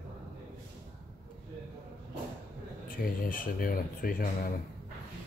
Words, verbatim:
这已经十六了，追上来了。